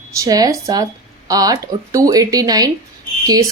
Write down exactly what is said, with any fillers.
छः सात आठ और टू एटी नाइन केस